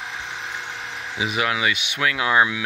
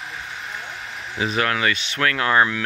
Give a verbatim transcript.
This is on the swing arm